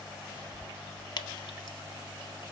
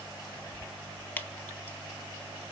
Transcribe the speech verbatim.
(no speech)